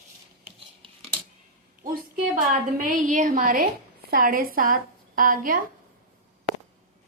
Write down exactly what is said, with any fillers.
उसके बाद में ये हमारे साढ़े सात आ गया।